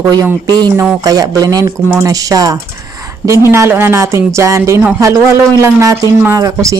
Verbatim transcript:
ko yung pino, kaya blendin ko muna siya. Then hinalo na natin dyan. Then halo-haloin lang natin mga kakusina.